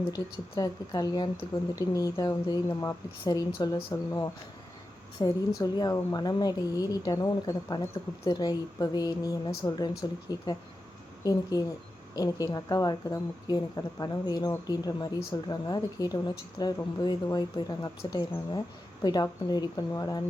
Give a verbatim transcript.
வந்துட்டு சித்ராவுக்கு கல்யாணத்துக்கு வந்துட்டு நீ தான் வந்து இந்த மாப்பிளைக்கு சரின்னு சொல்ல சொல்லணும், சரின்னு சொல்லி அவன் மனமேடை ஏறிட்டானோ உனக்கு அந்த பணத்தை கொடுத்துட்ற இப்போவே, நீ என்ன சொல்கிறேன்னு சொல்லி கேட்க, எனக்கு எனக்கு எங்கள் அக்கா வாழ்க்கை தான் முக்கியம், எனக்கு அந்த பணம் வேணும் அப்படின்ற மாதிரி சொல்கிறாங்க. அதை கேட்டவுடனே சித்ரா ரொம்பவே இதுவாகி போயிடுறாங்க, அப்செட் ஆகிடுறாங்க. போய் டாக்குமெண்ட் ரெடி பண்ணுவாடான்னு